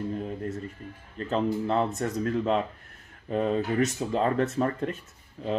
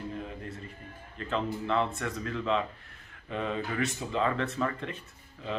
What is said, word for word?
in uh, deze richting. Je kan na het zesde middelbaar uh, gerust op de arbeidsmarkt terecht. Uh,